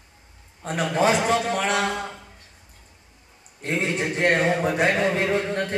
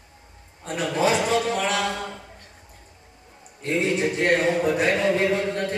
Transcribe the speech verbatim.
અને most of માણા એવી જગ્યાએ હું બધાનો વિરોધ નથી